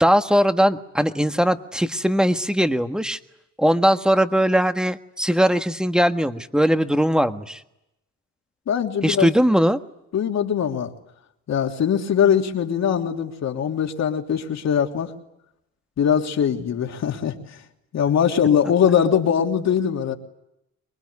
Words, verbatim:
Daha sonradan hani insana tiksinme hissi geliyormuş. Ondan sonra böyle hani sigara içesin gelmiyormuş. Böyle bir durum varmış. Bence Hiç biraz duydun mu bunu? duymadım ama ya senin sigara içmediğini anladım şu an. on beş tane peş peşe yakmak biraz şey gibi. Ya maşallah o kadar da bağımlı değilim herhalde.